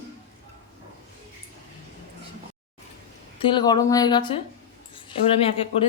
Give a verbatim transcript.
তেল গরম হয়ে গেছে, এবার আমি এক এক করে